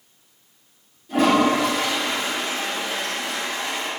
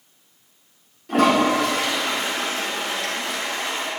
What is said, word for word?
(no speech)